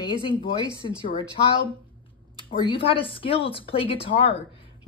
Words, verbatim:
amazing voice since you were a child, or you've had a skill to play guitar